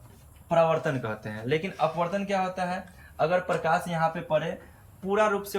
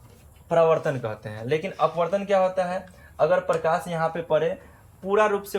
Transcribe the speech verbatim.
परावर्तन कहते हैं। लेकिन अपवर्तन क्या होता है, अगर प्रकाश यहाँ पे पड़े पूरा रूप से